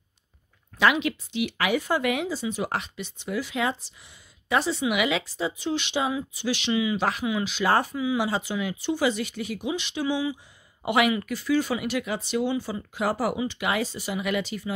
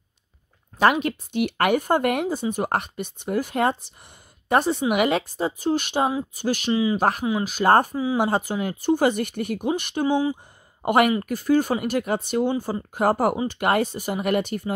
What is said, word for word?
Dann gibt es die Alpha-Wellen, das sind so acht bis zwölf Hertz. Das ist ein relaxter Zustand zwischen Wachen und Schlafen. Man hat so eine zuversichtliche Grundstimmung. Auch ein Gefühl von Integration von Körper und Geist ist ein relativ